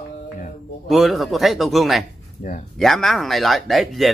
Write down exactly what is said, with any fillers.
yeah. Tôi tôi thấy tôi thương này, yeah. Giảm bán thằng này lại để về